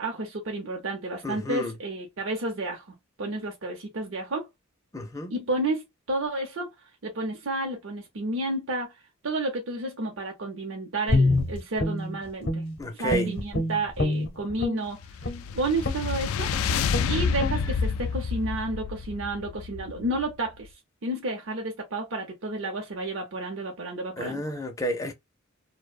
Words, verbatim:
Ajo es súper importante, bastantes uh-huh. eh, cabezas de ajo. Pones las cabecitas de ajo uh-huh. y pones todo eso, le pones sal, le pones pimienta, todo lo que tú uses como para condimentar el, el cerdo normalmente. Okay. Sal, pimienta, eh, comino, pones todo eso y dejas que se esté cocinando, cocinando, cocinando. No lo tapes, tienes que dejarlo destapado para que todo el agua se vaya evaporando, evaporando, evaporando. Ah, ok.